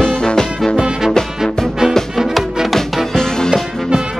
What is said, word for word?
(no speech)